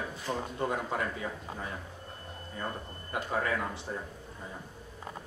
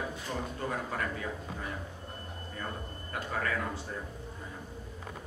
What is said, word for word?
Olla tuon verran parempia ja, ja, ja jatkaa reenaamista ja, ja, ja